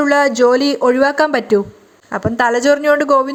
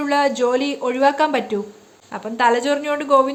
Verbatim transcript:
ഉള്ള ജോലി ഒഴിവാക്കാൻ പറ്റൂ. അപ്പം തലചൊറിഞ്ഞുകൊണ്ട് ഗോവിന്ദ്